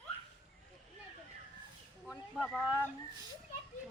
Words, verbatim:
বাবা